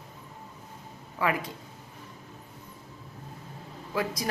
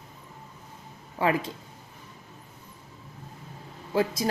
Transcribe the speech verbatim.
వాడికి వచ్చిన